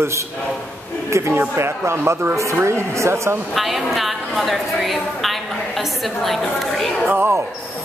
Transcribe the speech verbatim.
Was given your background, mother of three, is that something? I am not a mother of three. I'm a sibling of three. Oh.